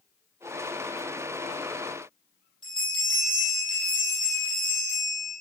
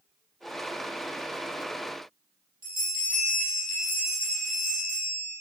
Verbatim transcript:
(no speech)